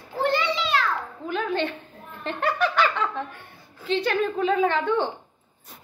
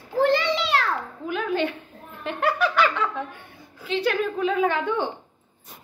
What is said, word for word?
Cooler ले आओ। Cooler ले किचन में कूलर लगा दूं?